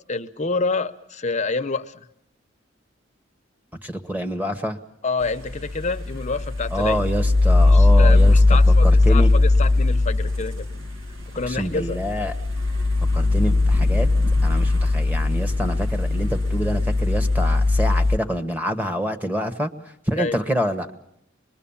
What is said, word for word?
الكوره في ايام الوقفه. ماتشات الكوره ايام الوقفه. اه يعني انت كده كده يوم الوقفه بتاعت اه يا اسطى اه يا اسطى فكرتني فاضي الساعه اتنين الفجر كده كده كنا بنحجز. لا فكرتني بحاجات انا مش متخيل يعني يا اسطى. انا فاكر اللي انت بتقوله ده، انا فاكر يا اسطى ساعه كده كنا بنلعبها وقت الوقفه، مش فاكر انت فاكرها ولا لا؟